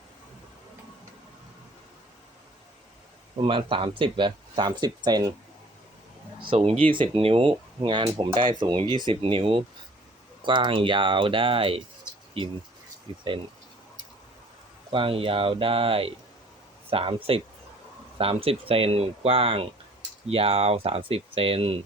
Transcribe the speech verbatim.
ประมาณสามสิบเลยสามสิบเซนสูงยี่สิบนิ้วงานผมได้สูงยี่สิบนิ้วกว้างยาวได้กี่กี่เซนกว้างยาวได้สามสิบสามสิบเซนกว้างยาวสามสิบเซน